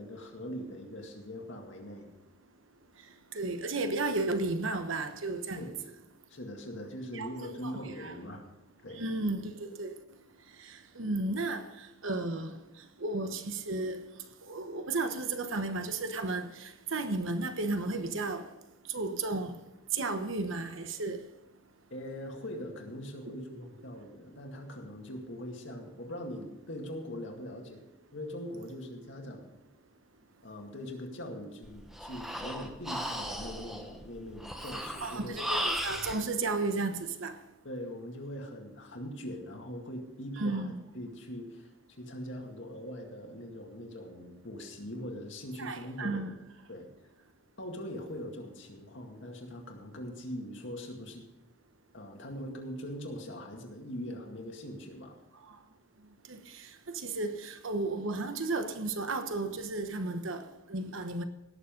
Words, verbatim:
一个合理的一个时间范围内。对，而且也比较有礼貌吧，就这样子。是的，是的，就是因为尊重别人嘛。对。嗯，对对对。嗯，那呃，我其实我我不知道，就是这个方面嘛，就是他们在你们那边他们会比较注重教育吗？还是？呃，会的，肯定是会注重教育的，但他可能就不会像，我不知道你对中国了不了解，因为中国就是家长，嗯、呃，对这个教育去去很有立场的那种那种重视，对对对，重视教育这样子是吧？对，我们就会很很卷，然后会逼迫去去去参加很多额外的那种那种补习或者兴趣班的，对，澳洲也会有这种情况，但是他可能更基于说是不是。呃，他们会更尊重小孩子的意愿和那个兴趣吧。对，那其实哦，我我好像就是有听说澳洲就是他们的你啊、呃、你们。